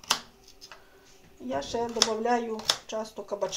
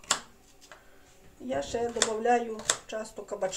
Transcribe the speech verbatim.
Я ще додаю часто кабачки.